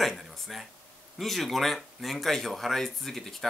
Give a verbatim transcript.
らいになりますね。にじゅうごねん年会費を払い続けてきた